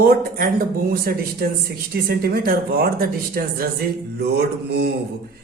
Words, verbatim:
Boat and moves a distance sixty centimeters. What the distance does the load move?